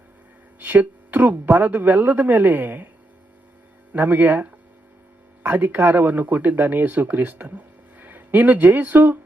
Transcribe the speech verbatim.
ಶತ್ರು ಬಲದವೆಲ್ಲದ ಮೇಲೆ ನಮಗೆ ಅಧಿಕಾರವನ್ನು ಕೊಟ್ಟಿದ್ದಾನೆ ಯೇಸು ಕ್ರಿಸ್ತನು. ನೀನು ಜಯಿಸು,